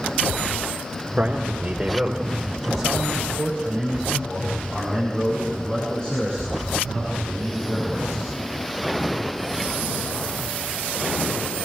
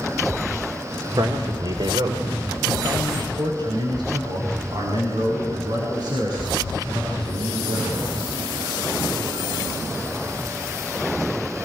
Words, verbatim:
Franklin Day Road. Some ports and in Temple are main road with local services.